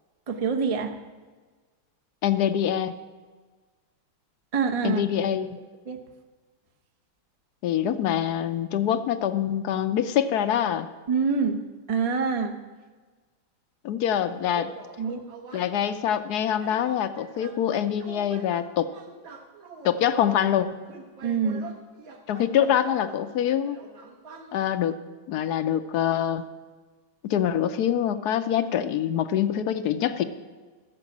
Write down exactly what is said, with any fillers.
Cổ phiếu gì ạ? Nvidia. À, à. Nvidia. Biết. Thì lúc mà Trung Quốc nó tung con DeepSeek ra đó. Ừ. À. Đúng chưa? Là là ngay sau ngay hôm đó là cổ phiếu của Nvidia là tụt tụt dốc không phanh luôn. Ừ. Trong khi trước đó đó là cổ phiếu uh, được gọi là được uh, nói chung là cổ phiếu có giá trị, một trong những cổ phiếu có giá trị nhất thì